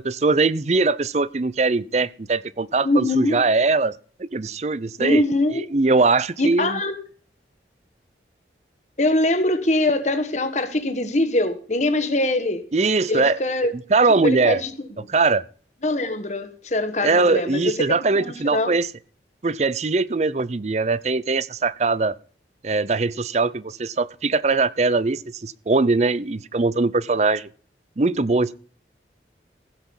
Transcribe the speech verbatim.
pessoas, aí desvia da pessoa que não quer, ter, não quer ter contato, uhum. quando sujar elas. Que absurdo isso aí. Uhum. E, e eu acho que... E, ah, eu lembro que até no final o cara fica invisível, ninguém mais vê ele. Isso, ele é. Fica, o cara ou a mulher? É o cara? Não lembro se era um cara é, ou mulher. Mas isso, exatamente, o final, final foi esse. Porque é desse jeito mesmo hoje em dia, né? Tem, tem essa sacada é, da rede social que você só fica atrás da tela ali, você se esconde, né? E fica montando um personagem. Muito bom isso.